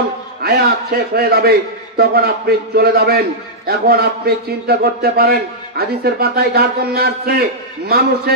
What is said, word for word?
আয়াত শেষ হয়ে যাবে তখন আপনি চলে যাবেন। এখন আপনি চিন্তা করতে পারেন হাদিসের পাতায় যার জন্য আসছে মানুষের